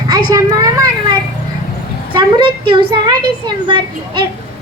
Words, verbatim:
अशा महामानवाचा मृत्यू सहा डिसेंबर एक